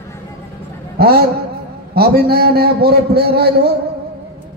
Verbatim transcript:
और अभी नया नया बड़ो प्लेयर आये हो